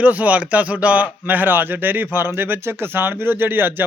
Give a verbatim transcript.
ਵੀਰੋ ਸਵਾਗਤ ਹੈ ਤੁਹਾਡਾ ਮਹਿਰਾਜ ਡੇਅਰੀ ਫਾਰਮ ਦੇ ਵਿੱਚ। ਕਿਸਾਨ ਵੀਰੋ ਜਿਹੜੀ ਅੱਜ